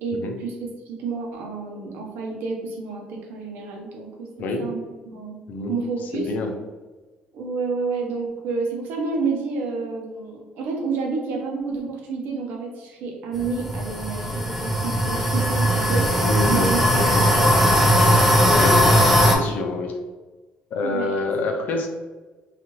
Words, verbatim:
et Mmh. plus spécifiquement en, en File-Tech ou sinon en tech en général. Donc euh, c'est Oui. ça un peu mon, Mmh. mon C'est focus. bien. Ouais, ouais, ouais. Donc euh, c'est pour ça, moi je me dis, euh, en fait, où j'habite, il n'y a pas beaucoup d'opportunités. Donc en fait, je serais amenée à déménager peut-être une fois tous les cinq ans. Mais C'est sûr, oui. ouais. Heu, Après